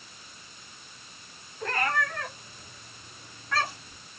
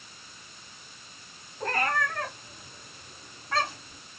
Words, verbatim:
(no speech)